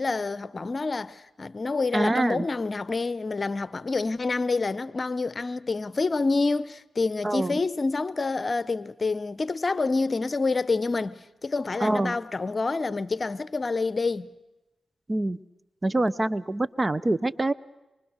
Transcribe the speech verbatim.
Là học bổng đó là, à, nó quy ra là trong À. bốn năm mình học đi, mình làm học bổng ví dụ như hai năm đi là nó bao nhiêu, ăn tiền học phí bao nhiêu, tiền, ờ, chi Ừ. phí sinh sống cơ ơ, tiền tiền ký túc xá bao nhiêu thì nó sẽ quy ra tiền cho mình, chứ không phải là nó Ờ. bao trọn gói là mình chỉ cần xách cái vali đi. Ừm, nói chung là sang thì cũng vất vả với thử thách đấy.